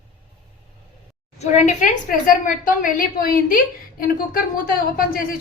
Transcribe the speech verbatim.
చూడండి friends, pressure మొత్తం వెళ్ళిపోయింది. నేను కుక్కర్ మూత ఓపెన్ చేసి